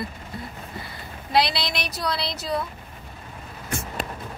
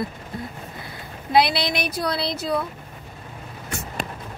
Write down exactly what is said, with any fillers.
नहीं नहीं नहीं छुओ नहीं छुओ।